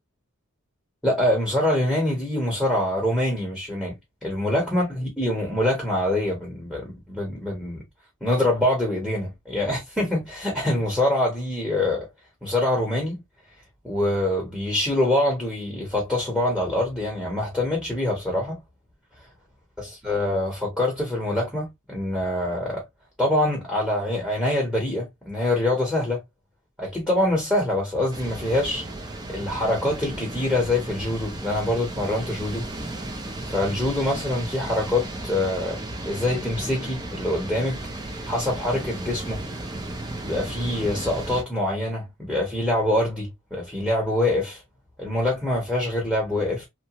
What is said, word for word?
لا، المصارعة اليوناني دي مصارعة روماني مش يوناني. الملاكمة دي م- ملاكمة عادية، بن بن بن بن بنضرب بعض بإيدينا يعني. المصارعة دي آه، مصارعة روماني، وبيشيلوا بعض ويفطسوا بعض على الأرض يعني. ما اهتمتش بيها بصراحة. بس آه، فكرت في الملاكمة إن آه، طبعا على عي- عناية البريئة إن هي رياضة سهلة. أكيد طبعا مش سهلة، بس قصدي ما فيهاش الحركات الكتيرة زي في الجودو، لأن أنا برضو اتمرنت جودو. فالجودو مثلا في حركات آه، ازاي تمسكي اللي قدامك حسب حركة جسمه. بيبقى فيه سقطات معينة، بيبقى فيه لعب أرضي، بيبقى فيه لعب واقف. الملاكمة ما فيهاش غير لعب واقف.